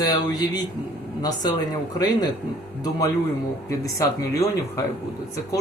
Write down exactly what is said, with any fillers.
Це, уявіть, населення України, домалюємо п'ятдесят мільйонів, хай буде. Це